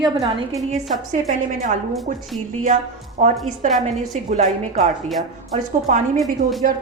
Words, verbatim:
बनाने के लिए सबसे पहले मैंने आलूओं को छील लिया और इस तरह मैंने इसे गुलाई में काट दिया और इसको पानी में भिगो दिया और